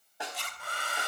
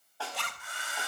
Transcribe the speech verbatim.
(no speech)